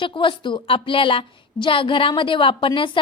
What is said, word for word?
आवश्यक वस्तू आपल्याला ज्या घरामध्ये वापरण्यासाठी